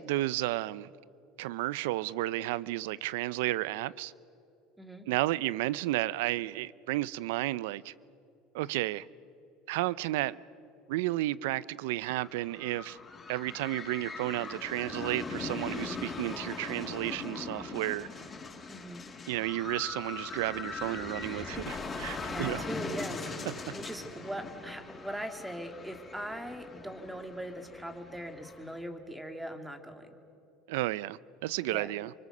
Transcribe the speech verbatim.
those um, commercials where they have these like translator apps. Hmm. Now that you mention that, I it brings to mind like, okay, how can that really practically happen if every time you bring your phone out to translate for someone who's speaking into your translation software, Hmm. you know, you risk someone just grabbing your phone and running with it. That too, yes. Which is what what I say. If I don't know anybody that's traveled there and is familiar with the area, I'm not going. Oh yeah, that's a good Yeah. idea.